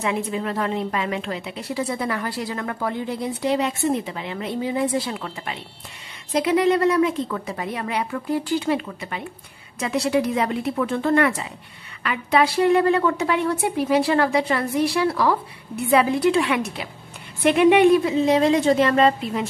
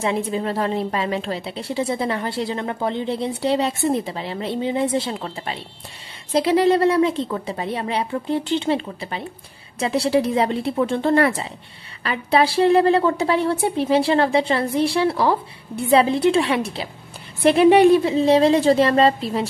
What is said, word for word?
জানি যে বিভিন্ন ধরনের ইম্পায়ারমেন্ট হয়ে থাকে, সেটা যাতে না হয় সেই জন্য আমরা পলিওর এগেইনস্টে ভ্যাকসিন দিতে পারি, আমরা ইমিউনাইজেশন করতে পারি। সেকেন্ডারি লেভেলে আমরা কি করতে পারি, আমরা অ্যাপ্রোপ্রিয়েট ট্রিটমেন্ট করতে পারি যাতে সেটা ডিসএবিলিটি পর্যন্ত না যায়। আর টার্সিয়ারি লেভেলে করতে পারি হচ্ছে prevention of the transition of disability two handicap. Secondary লেভেলে যদি আমরা প্রিভেনশন